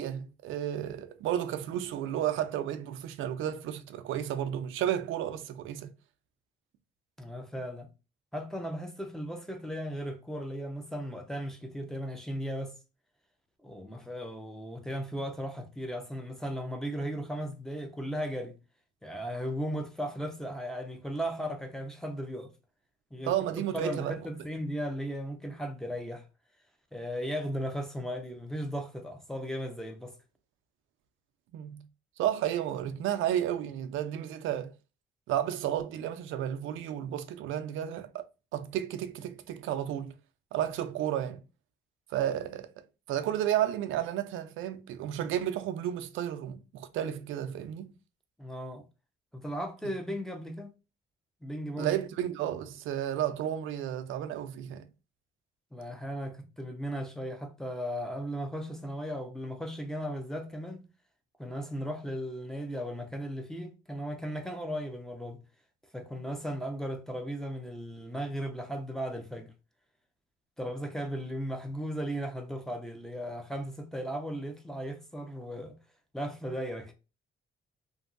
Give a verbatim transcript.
آه، برضه كفلوس، واللي هو حتى لو بقيت بروفيشنال وكده الفلوس هتبقى كويسة برضه، مش شبه الكورة بس كويسة. اه فعلا. حتى انا بحس في الباسكت اللي هي غير الكورة، اللي هي مثلا وقتها مش كتير، تقريبا عشرين دقيقة بس. وما ف... وتقريبا في وقت راحة كتير، يعني اصلا مثلا لو هما بيجروا هيجروا خمس دقايق كلها جري، يعني هجوم ودفاع في نفس، يعني كلها حركة كده، مفيش حد بيقف. غير اه، ما كرة دي القدم متعتها بقى. بحتة تسعين دقيقة اللي هي ممكن حد يريح، آه، ياخدوا نفسهم عادي، مفيش ضغطة أعصاب جامد زي الباسكت. مم. صح، هي رتمها عالي قوي يعني، ده دي ميزتها. لعب الصالات دي اللي هي مثلا شبه الفولي والباسكت والهاند كده، تك تك تك تك على طول، على عكس الكورة يعني. ف... فده كله ده بيعلي من اعلاناتها، فاهم؟ بيبقى المشجعين بتوعهم لهم ستايل مختلف كده، فاهمني؟ اه. طب لعبت بينج قبل كده؟ بينج بونج؟ لعبت بينج اه، بس آه، لا طول عمري آه، تعبان قوي فيها يعني. لا أحيانا كنت مدمنها شوية، حتى قبل ما أخش ثانوية أو قبل ما أخش الجامعة بالذات كمان. كنا مثلا نروح للنادي أو المكان اللي فيه، كان هو كان مكان قريب المرة دي. فكنا مثلا نأجر الترابيزة من المغرب لحد بعد الفجر. الترابيزة كانت اللي محجوزة لينا احنا الدفعة دي، اللي هي خمسة ستة يلعبوا، اللي يطلع يخسر ولفة دايرة كده.